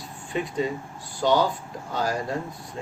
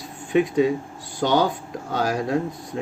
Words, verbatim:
fixed a soft iron